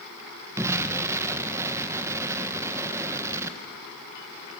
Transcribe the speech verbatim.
(no speech)